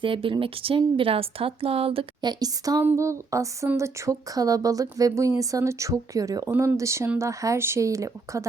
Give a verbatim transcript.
diyebilmek için biraz tatlı aldık. Ya İstanbul aslında çok kalabalık ve bu insanı çok yoruyor. Onun dışında her şeyiyle o kadar